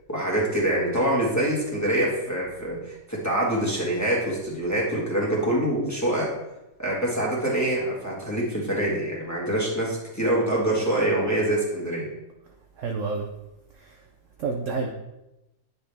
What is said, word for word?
وحاجات كده يعني. طبعا مش زي اسكندريه في في في تعدد الشاليهات واستوديوهات والكلام ده كله شقق. آه، بس عاده ايه، فهتخليك في الفنادق يعني، ما عندناش ناس كتير قوي بتأجر شقق يوميه زي اسكندريه. حلو قوي. طب ده حلو.